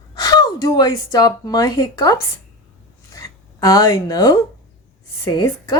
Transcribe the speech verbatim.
How do I stop my hiccups? I know, says